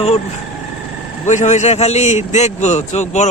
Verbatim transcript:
বসে বসে খালি দেখবো, চোখ বড়